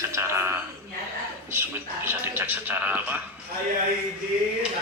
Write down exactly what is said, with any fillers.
secara bisa dicek secara apa